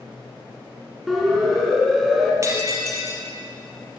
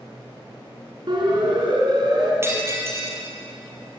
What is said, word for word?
(no speech)